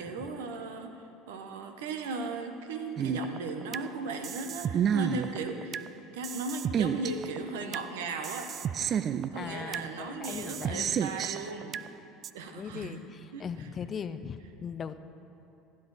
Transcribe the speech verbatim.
kiểu uh, uh, cái, uh, cái cái ừ. giọng điệu nói của bạn đó nó theo kiểu chắc nói giống như kiểu hơi ngọt ngào á. Seven. À, nói như là six. Thế thì thế thì đầu